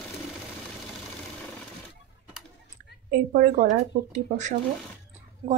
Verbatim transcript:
এরপরে গলার পট্টি বসাবো।